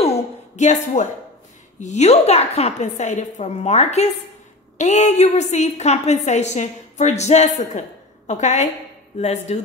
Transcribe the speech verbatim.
guess what? You got compensated for Marcus and you received compensation for Jessica. Okay, let's do